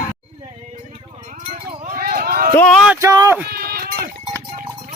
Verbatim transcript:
ตัวจบ